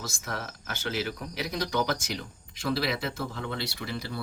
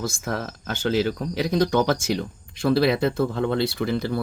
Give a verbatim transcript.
অবস্থা আসলে এরকম। এটা কিন্তু টপার ছিল সন্দীপের, এত এত ভালো ভালো স্টুডেন্টের মধ্যে